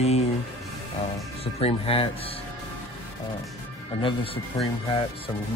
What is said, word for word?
uh, Supreme hats, uh, another Supreme hat, some